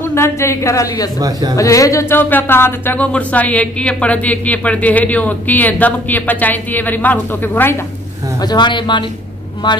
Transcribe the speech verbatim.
उन्हनि जे घर हली वियसि। हे जो चओ पिया तव्हां त चङो मुड़ुसु आई कीअं पढ़ंदी कीअं पढ़ंदी हेॾियूं कीअं दम कीअं पचाईंदी वरी माण्हू तोखे घुराईंदा। हाणे मानी